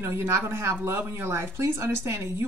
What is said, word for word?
you know, you're not going to have love in your life, please understand that you